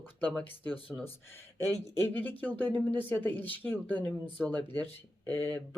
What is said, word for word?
kutlamak istiyorsunuz. E, evlilik yıl dönümünüz ya da ilişki yıl dönümünüz olabilir. E,